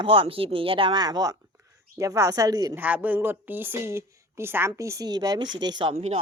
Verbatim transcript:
พร้อมคลิปนี้อย่าดราม่าพร้อมอย่าเฝ้าสะลื่นถ้าเบิ่งรถปีสี่ปีสามปีสี่ไปมันสิได้ซ่อมพี่น้อง